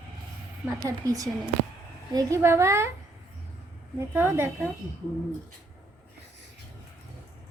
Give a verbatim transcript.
মাথার পিছনে দেখি বাবা, দেখাও দেখাও।